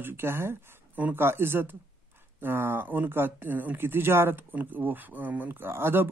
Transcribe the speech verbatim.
क्या है, उनका इज़्ज़त, उनका उनकी तिजारत, उन वो उनका अदब